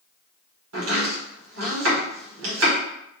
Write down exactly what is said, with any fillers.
(no speech)